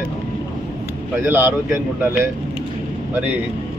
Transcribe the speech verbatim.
ప్రజలు ఆరోగ్యంగా ఉండాలి. మరి